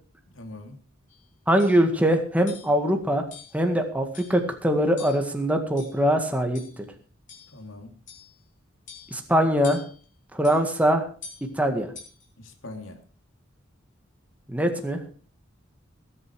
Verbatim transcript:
Tamam. Hangi ülke hem Avrupa hem de Afrika kıtaları arasında toprağa sahiptir? Tamam. İspanya, Fransa, İtalya. İspanya. Net mi?